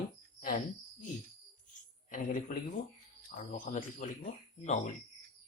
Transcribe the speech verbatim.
N E এনেকৈ লিখিব লাগিব আৰু লসাগু লিখিব লাগিব ন বুলি।